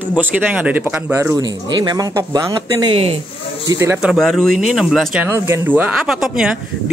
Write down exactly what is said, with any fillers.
bos kita yang ada di Pekanbaru nih. Ini memang top banget ini. G T Lab terbaru ini enam belas channel Gen dua. Apa topnya?